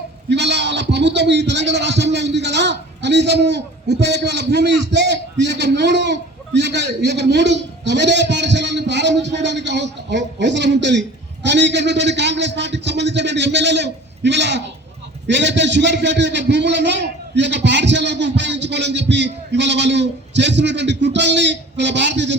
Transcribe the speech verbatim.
ఇవాళ వాళ్ళ ప్రభుత్వం ఈ తెలంగాణ రాష్ట్రంలో ఉంది కదా, కనీసము ముప్పై ఎకరాల భూమి ఇస్తే ఈ యొక్క మూడు ఈ యొక్క ఈ యొక్క మూడు నవోదయ పాఠశాలను ప్రారంభించుకోవడానికి అవసరం ఉంటుంది. కానీ ఇక్కడ ఉన్నటువంటి కాంగ్రెస్ పార్టీకి సంబంధించినటువంటి ఎమ్మెల్యేలు ఇవాళ ఏదైతే షుగర్ ఫ్యాక్టరీ యొక్క భూములను ఈ యొక్క పాఠశాలకు ఉపయోగించుకోవాలని చెప్పి ఇవాళ వాళ్ళు చేస్తున్నటువంటి కుట్రల్ని ఇవాళ భారతీయ